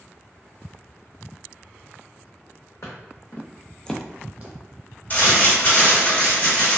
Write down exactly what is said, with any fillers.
(no speech)